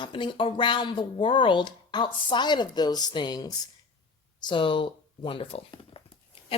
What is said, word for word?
happening around the world outside of those things. So wonderful.